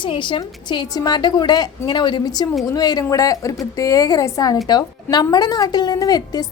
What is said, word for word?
ശേഷം ചേച്ചിമാരുടെ കൂടെ ഇങ്ങനെ ഒരുമിച്ച് മൂന്ന് പേരും കൂടെ ഒരു പ്രത്യേക രസമാണ് കേട്ടോ. നമ്മുടെ നാട്ടിൽ നിന്ന് വ്യത്യസ്ത